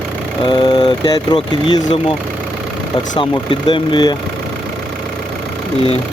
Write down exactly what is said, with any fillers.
п'ять років їздимо, так само піддимлює. І